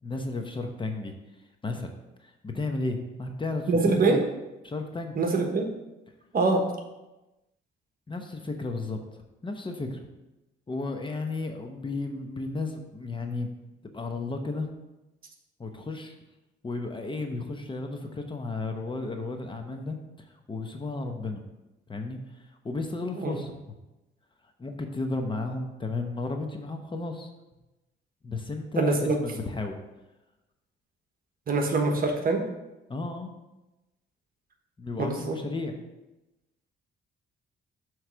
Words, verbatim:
الناس اللي في شارك تانك دي مثلا بتعمل ايه؟ ما بتعرض الناس اللي فكرتها فين؟ في شارك تانك. الناس اللي فين؟ اه. نفس الفكرة بالظبط، نفس الفكرة. ويعني بي بيناس يعني تبقى على الله كده وتخش، ويبقى ايه بيخش يعرضوا فكرتهم على رواد رواد الأعمال ده، ويسيبوها على ربنا. فاهمني؟ وبيستغلوا الفرصة. مم. ممكن تضرب معاهم تمام، ما ضربتش معاهم خلاص، بس انت ده الناس اللي اسمك في بتحاول. ده الناس اللي هم في شارك تانك. اه آه. بيبقوا عارضين بس مشاريع.